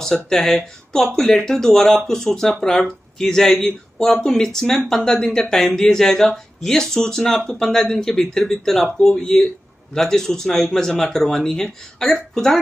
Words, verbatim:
सत्य है तो आपको लेटर द्वारा आपको सूचना प्राप्त की जाएगी और आपको मैक्सिमम पंद्रह दिन का टाइम दिया जाएगा। ये सूचना आपको पंद्रह दिन के भीतर भीतर आपको ये राज्य सूचना आयोग में जमा करवानी है। अगर खुदा